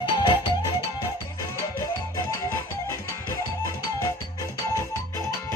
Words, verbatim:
(no speech)